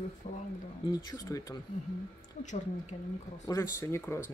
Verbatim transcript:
Не чувствует он? Угу. Ну, черненький, они некроз. Уже все, некроз.